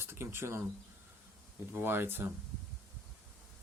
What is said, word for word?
Таким чином відбувається